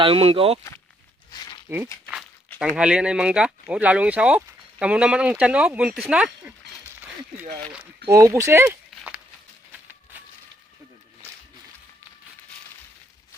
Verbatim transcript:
Tayong mangga oh. Hmm? Tanghalian ay mangga. Oh, lalong isa oh. Tamo naman ang tiyan oh, buntis na. Ubus eh.